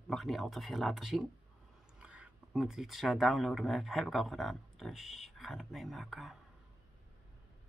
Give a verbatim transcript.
Mag niet al te veel laten zien. Ik moet iets uh, downloaden, maar dat heb ik al gedaan. Dus we gaan het meemaken.